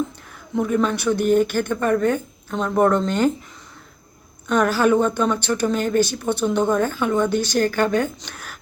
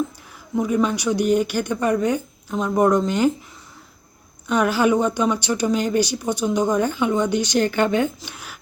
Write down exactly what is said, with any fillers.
মুরগির মাংস দিয়ে খেতে পারবে আমার বড় মেয়ে। আর হালুয়া তো আমার ছোট মেয়ে বেশি পছন্দ করে, হালুয়া দিয়ে সে খাবে।